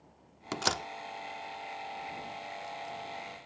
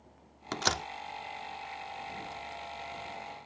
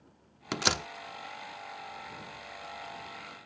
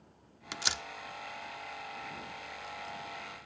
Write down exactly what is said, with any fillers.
(no speech)